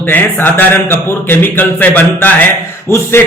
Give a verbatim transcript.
साधारण कपूर केमिकल से बनता है, उससे